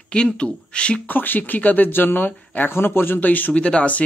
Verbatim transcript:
কিন্তু শিক্ষক শিক্ষিকাদের জন্য এখনো পর্যন্ত এই সুবিধাটা আসে